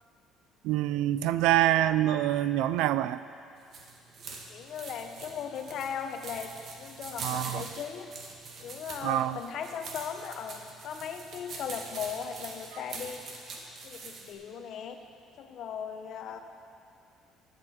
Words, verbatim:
Ừm, tham gia nội nhóm nào bạn? Kiểu như là cái môn thể thao hoặc là vui chơi hoạt động Ờ, giải trí, kiểu ờ, ờ, mình thấy sáng sớm á, ờ, có mấy cái câu lạc bộ hoặc là người ta đi thể dục nhịp điệu nè, xong rồi ờ,